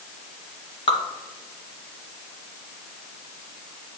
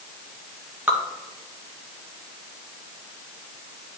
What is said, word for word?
(no speech)